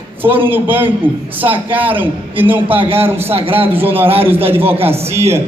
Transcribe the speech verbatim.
Foram no banco, sacaram e não pagaram sagrados honorários da advocacia.